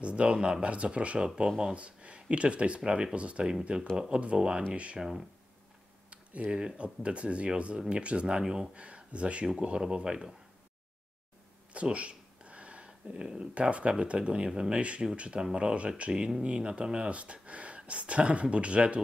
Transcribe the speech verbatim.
zdolna, bardzo proszę o pomoc i czy w tej sprawie pozostaje mi tylko odwołanie się od decyzji o nieprzyznaniu zasiłku chorobowego. Cóż, Kafka by tego nie wymyślił, czy tam Mrożek, czy inni, natomiast stan budżetu